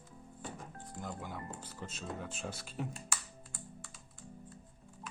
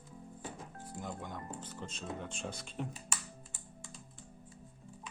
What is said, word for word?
Znowu nam wskoczyły zatrzaski.